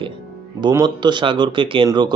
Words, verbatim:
ভূমধ্যসাগরকে কেন্দ্র